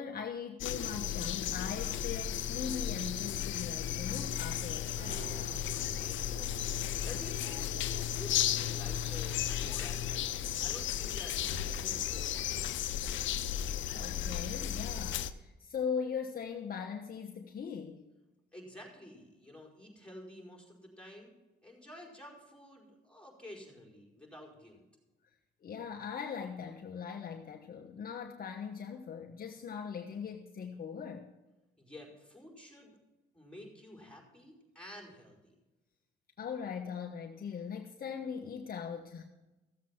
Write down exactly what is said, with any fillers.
I eat too much junk, I feel sleepy and this is like, you know, okay. Okay, yeah. So you're saying balance is the key? Exactly. You know, eat healthy most of the time, enjoy junk food occasionally without guilt. Yeah, I like that rule. I like that rule. Not banning junk food, just not letting it take over. Yep, food should make you happy and healthy. All right, all right, deal. Next time we eat out.